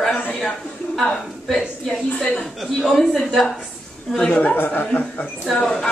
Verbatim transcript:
I don't know, you know. Um, but yeah, he said, he only said ducks. And we're like, well, that's funny. So, um,